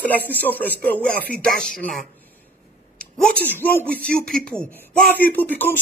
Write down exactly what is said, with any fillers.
like self-respect where I feel dash now. What is wrong with you people? Why have you people become